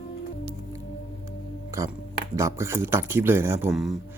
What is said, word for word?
ครับดับก็คือตัดคลิปเลยนะครับผม